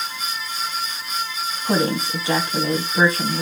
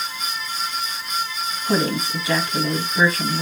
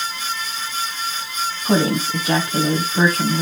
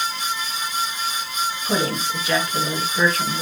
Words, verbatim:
Puddings ejaculated Bertram.